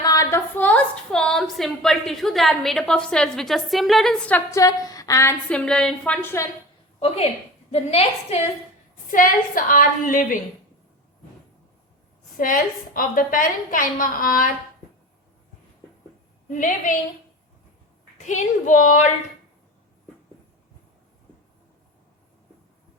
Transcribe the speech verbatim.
are the first form simple tissue. They are made up of cells which are similar in structure and similar in function. Okay, the next is cells are living. Cells of the parenchyma are living, thin-walled,